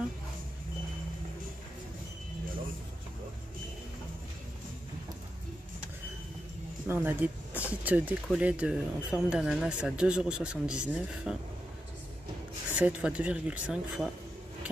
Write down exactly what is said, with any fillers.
Là, on a des petites décollées de, en forme d'ananas à deux euros soixante-dix-neuf. sept fois deux virgule cinq fois